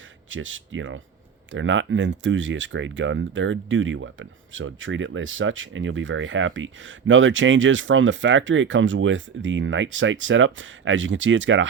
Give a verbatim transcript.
Just, you know, they're not an enthusiast-grade gun. They're a duty weapon. So treat it as such, and you'll be very happy. Another changes from the factory. It comes with the night sight setup. As you can see, it's got a